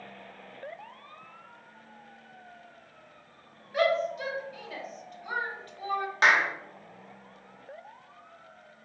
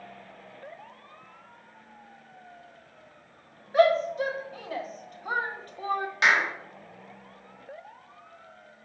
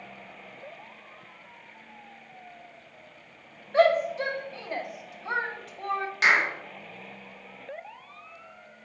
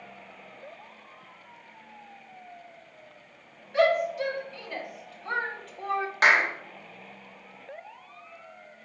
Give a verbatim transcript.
Mister Enos, turn toward